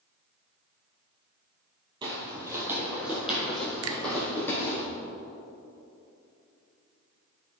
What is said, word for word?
(no speech)